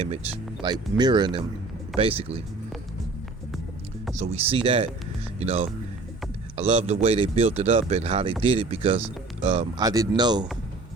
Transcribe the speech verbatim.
image, like mirroring them basically. So we see that, you know, I love the way they built it up and how they did it, because um, I didn't know